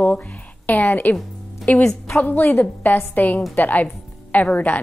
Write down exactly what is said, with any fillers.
And it, it was probably the best thing that I've ever done.